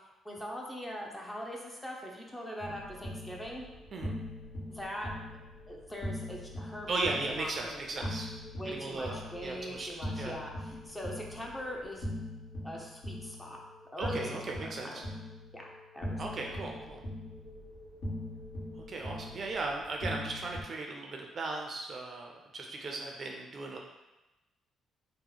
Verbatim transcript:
with all the uh, the holidays and stuff, if you told her that after Thanksgiving, that there's it's, her Oh, yeah, mind yeah, is makes not sense, going makes yeah, sense. way too People, much, uh yeah, too way too much, much. yeah. Yeah. So September is a sweet spot. Early Okay, okay, September, makes I would. sense. Yeah, I would say. Okay, cool, cool. Okay, awesome. Yeah, yeah. Again, I'm just trying to create a little bit of balance, uh, just because I've been doing a